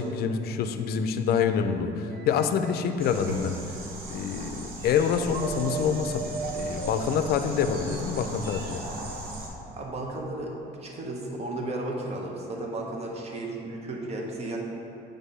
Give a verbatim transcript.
yapabileceğimiz bir şey olsun bizim için daha önemli olur. Ve aslında bir de şey planladım ben. Ee, eğer orası olmasa, Mısır olmasa e, Balkanlar tatili de yapabiliriz mi? Balkan tatili. Abi Balkanlara çıkarız, orada bir araba kiralarız. Zaten Balkanlar şehir, büyük ülke, hepsi yani